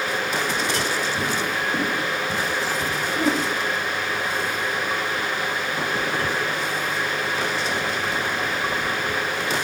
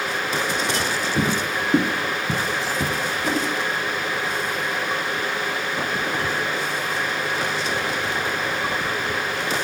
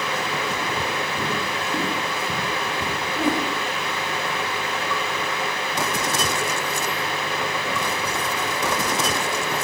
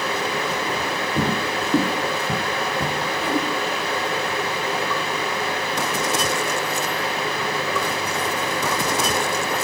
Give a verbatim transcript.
(no speech)